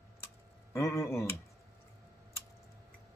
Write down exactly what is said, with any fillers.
Mm-mm-mm.